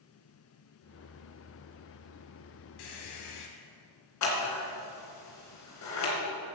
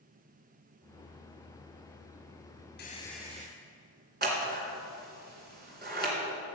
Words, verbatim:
(no speech)